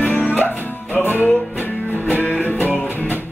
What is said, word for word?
(no speech)